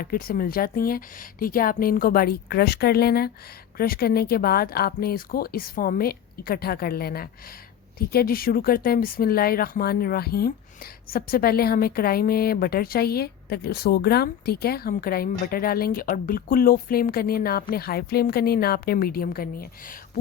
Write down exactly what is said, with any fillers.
Market से मिल जाती हैं। ठीक है, आपने इनको बड़ी क्रश कर लेना है। क्रश करने के बाद आपने इसको इस फॉर्म में इकट्ठा कर लेना है। ठीक है जी, शुरू करते हैं। बिस्मिल्लाहिर्रहमानिर्रहीम। सबसे पहले हमें कढ़ाई में बटर चाहिए तक सौ ग्राम। ठीक है, हम कढ़ाई में बटर डालेंगे और बिल्कुल लो फ्लेम करनी है, ना आपने हाई फ्लेम करनी है, ना आपने मीडियम करनी है।